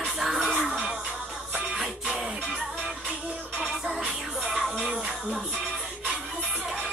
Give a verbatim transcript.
I did.